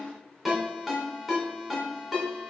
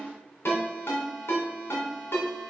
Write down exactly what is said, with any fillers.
(no speech)